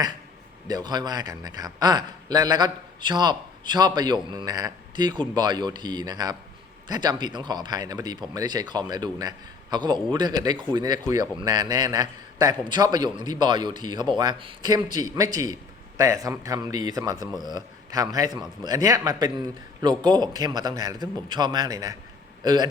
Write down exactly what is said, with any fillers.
เดี๋ยวค่อยว่ากันนะครับอ่ะแล้วแล้วก็ชอบชอบประโยคนึงนะฮะที่คุณบอยโยธีนะครับถ้าจำผิดต้องขออภัยนะพอดีผมไม่ได้ใช้คอมแล้วดูนะเขาก็บอกอู้ถ้าเกิดได้คุยน่าจะคุยกับผมนานแน่นะแต่ผมชอบประโยคนึงที่บอยโยธีเขาบอกว่าเข้มจีไม่จีบแต่ทำดีสม่ำเสมอทำให้สม่ำเสมออันเนี้ยมันเป็นโลโก้ของเข้มมาตั้งนานแล้วซึ่งผมชอบมากเลยนะเออ